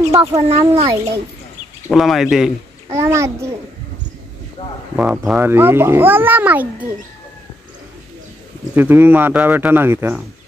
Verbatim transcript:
বাপের নাম নইলে ওলা মাইদিন ওলা মাইদিন বাবা রে ওলা মাইদিন তুমি মাটা বেটা না কিতা